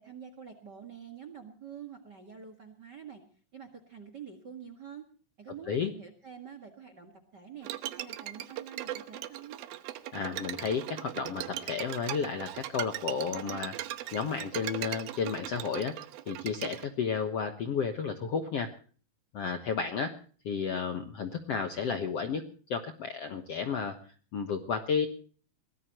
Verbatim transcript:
tham gia câu lạc bộ nè, nhóm đồng hương hoặc là giao lưu văn hóa đó bạn, để mà thực hành cái tiếng địa phương nhiều hơn. Bạn có Hợp muốn là tìm lý. hiểu thêm á, về các hoạt động tập thể nè, hay là còn online mà cụ thể không? À, mình thấy các hoạt động mà tập thể với lại là các câu lạc bộ mà nhóm mạng trên, ơ, trên mạng xã hội á, thì chia sẻ các video qua tiếng quê rất là thu hút nha. Và theo bạn á, thì, ờ, hình thức nào sẽ là hiệu quả nhất cho các bạn trẻ mà, ừm, vượt qua cái